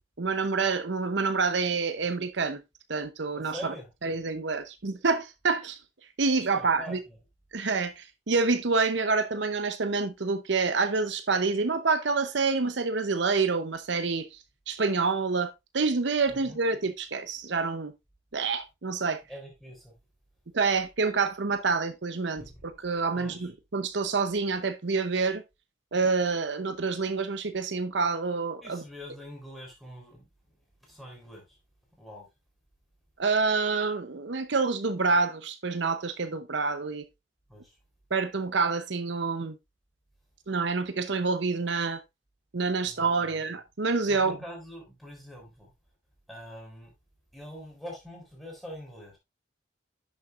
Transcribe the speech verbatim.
O meu namorado, o meu namorado é, é americano, portanto, A nós só vemos sério? séries em inglês. E, opá, Espetáculo. é, e habituei-me agora também, honestamente, tudo o que é. Às vezes, pá, dizem-me, opá, aquela série, uma série brasileira ou uma série espanhola, tens de ver, tens de Uhum. ver. Eu, tipo, esquece, já não. É, não sei. É difícil. Então é, fiquei um bocado formatada, infelizmente, porque ao menos Pois. quando estou sozinha até podia ver eh, noutras línguas, mas fica assim um bocado. E se vês em inglês com só em inglês? O áudio. ah, aqueles dobrados, depois notas que é dobrado e Pois. perde um bocado assim o. Não é? Não ficas tão envolvido na, na, na Exato. história. Menos Eu por eu. acaso, por exemplo, ahm, eu gosto muito de ver só em inglês.